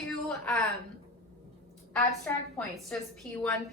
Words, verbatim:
Two um, abstract points, just P one,